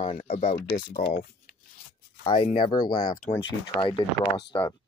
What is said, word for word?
on about disc golf. I never laughed when she tried to draw stuff